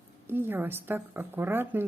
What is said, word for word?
І я ось так акуратненько